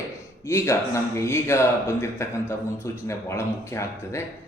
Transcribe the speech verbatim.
ಈಗ ನಮಗೆ ಈಗ ಬಂದಿರತಕ್ಕಂಥ ಮುನ್ಸೂಚನೆ ಭಾಳ ಮುಖ್ಯ ಆಗ್ತದೆ.